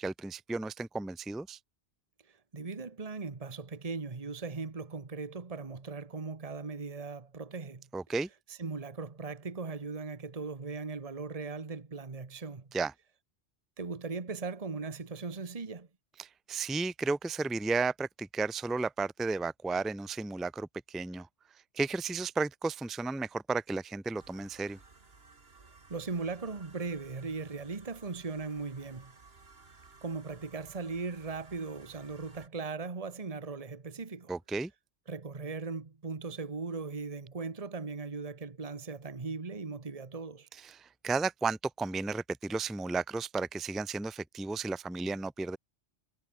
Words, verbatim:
que al principio no estén convencidos? Divide el plan en pasos pequeños y usa ejemplos concretos para mostrar cómo cada medida protege. ¿Ok? Simulacros prácticos ayudan a que todos vean el valor real del plan de acción. Ya. ¿Te gustaría empezar con una situación sencilla? Sí, creo que serviría practicar solo la parte de evacuar en un simulacro pequeño. ¿Qué ejercicios prácticos funcionan mejor para que la gente lo tome en serio? Los simulacros breves y realistas funcionan muy bien, como practicar salir rápido usando rutas claras o asignar roles específicos. ¿Ok? Recorrer puntos seguros y de encuentro también ayuda a que el plan sea tangible y motive a todos. ¿Cada cuánto conviene repetir los simulacros para que sigan siendo efectivos y la familia no pierda?